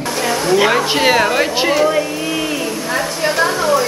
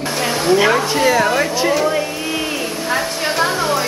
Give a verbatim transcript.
Oi, tia. Oi, tia. Oi. A tia da noite.